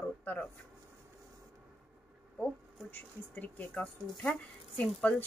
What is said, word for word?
चारों तरफ। तो कुछ इस तरीके का सूट है, सिंपल